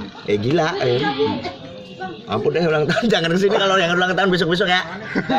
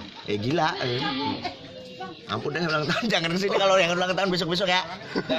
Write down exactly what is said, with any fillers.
Eh gila, eh. Ampun deh ulang tahun, jangan kesini kalau yang ulang tahun besok-besok ya.